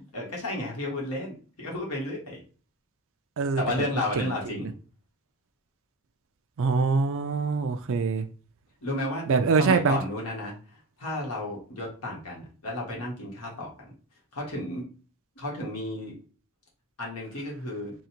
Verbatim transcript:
เออก็ใช่ไงพี่ก็พูดเล่นพี่ก็พูดไปเรื่อยเออแต่ว่าเรื่องราวเรื่องราวจริงอ๋อโอเครู้ไหมว่าแบบเออใช่แบบก่อนนู้นนะนะถ้าเรายศต่างกันแล้วเราไปนั่งกินข้าวต่อกันเขาถึงเขาถึงมีอันหนึ่งที่ก็คือ